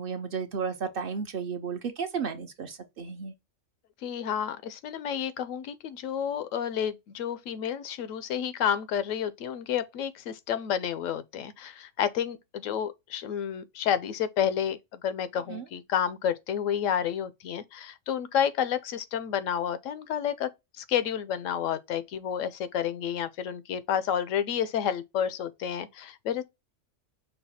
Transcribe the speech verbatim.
या मुझे थोड़ा-सा टाइम चाहिए बोल के कैसे मैनेज कर सकते हैं ये? जी हाँ, इसमें ना मैं ये कहूँगी कि जो अ, ले जो फीमेल्स शुरू से ही काम कर रही होती हैं उनके अपने एक सिस्टम बने हुए होते हैं। आई थिंक जो श- उम, शादी से पहले अगर मैं कहूँ हुँ, कि काम करते हुए ही आ रही होती हैं, तो उनका एक अलग सिस्टम बना हुआ होता है, उनका अलग स्केड्यूल बना हुआ होता है कि वो ऐसे करेंगे, या फिर उनके पास ऑलरेडी ऐसे हेल्पर्स होते हैं।